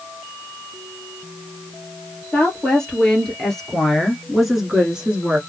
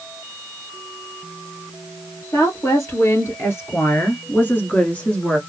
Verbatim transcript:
Southwest Wind Esquire was as good as his work.